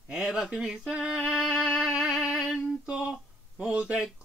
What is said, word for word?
Evac mi sento, multe